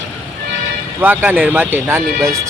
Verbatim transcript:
વાંકાનેર માટે નાની બસ છે.